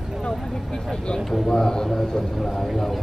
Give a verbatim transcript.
เพราะว่าประชาชนทั้งหลายเรา